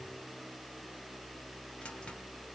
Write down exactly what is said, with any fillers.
(no speech)